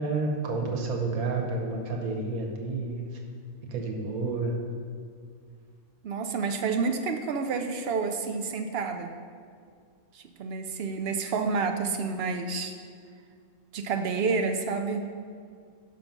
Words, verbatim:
É, compra o seu lugar, pega uma cadeirinha ali, fica de boa. Nossa, mas faz muito tempo que eu não vejo show assim, sentada. Tipo, nesse, nesse formato assim, mais de cadeira, sabe?